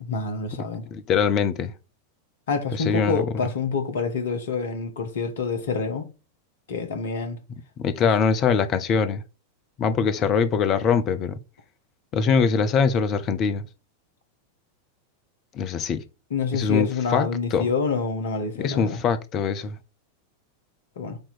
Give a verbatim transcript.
Nah, no le saben. literalmente. Ah, Pero pasó un sería una poco, locura. pasó un poco parecido eso en el concierto de C R O, que también, Y claro, no le saben las canciones. Van porque se roba y porque las rompe, pero los únicos que se las saben son los argentinos. No es así. no sé Eso es si un eso es una facto. bendición o una maldición, Es la un verdad. facto eso. Pero bueno.